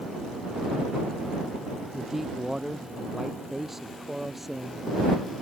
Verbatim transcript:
The deep water, the white face of coral sand.